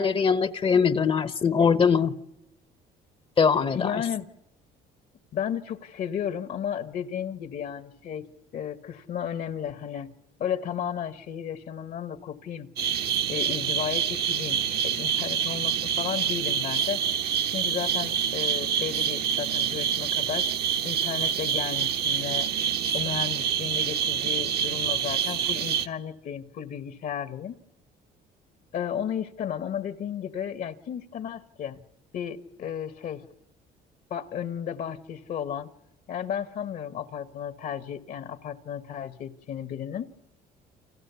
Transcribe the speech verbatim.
yanına köye mi dönersin? Orada mı devam edersin? Yani ben de çok seviyorum ama dediğin gibi yani şey e, kısmı önemli hani öyle tamamen şehir yaşamından da kopayım, e, inzivaya çekileyim, e, internet olmasın falan değilim ben de. Çünkü zaten e, belli bir zaten bu yaşıma kadar internetle gelmişim ve o mühendisliğin de getirdiği durumla zaten full internetleyim, full bilgisayarlıyım. E, onu istemem ama dediğin gibi yani kim istemez ki bir e, şey önünde bahçesi olan, yani ben sanmıyorum apartmanı tercih yani apartmanı tercih edeceğini birinin.